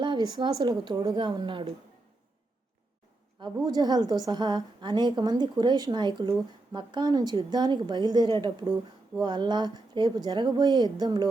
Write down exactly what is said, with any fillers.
అల్లా విశ్వాసులకు తోడుగా ఉన్నాడు. అబూజహల్తో సహా అనేక మంది ఖురైష్ నాయకులు మక్కా నుంచి యుద్ధానికి బయలుదేరేటప్పుడు, ఓ అల్లా, రేపు జరగబోయే యుద్ధంలో